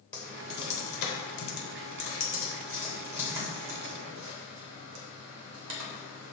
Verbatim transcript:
(no speech)